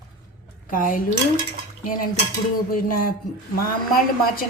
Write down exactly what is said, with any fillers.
కాయలు నేనంటే ఇప్పుడు నా మా అమ్మాళ్ళు మార్చిన